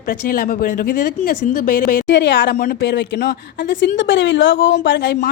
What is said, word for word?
பிரச்சனை இல்லாமல் போயிருந்துருக்கும். இது எதுக்குங்க சிந்து பைரவி ஆரம்பம்னு பேர் வைக்கணும்? அந்த சிந்து பைரவி லோகோவும் பாருங்கள்